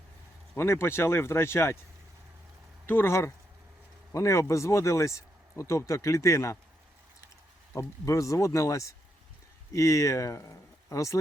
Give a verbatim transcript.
вони почали втрачати тургор, вони обезводились, тобто клітина обезводнилась і рослина